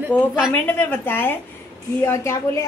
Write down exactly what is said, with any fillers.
को कमेंट में बताएं कि और क्या बोले